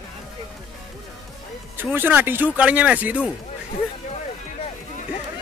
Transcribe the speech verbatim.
छू छना टीशू कालियां मैं सी दूं